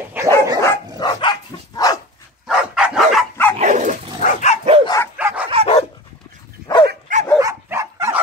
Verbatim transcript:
(no speech)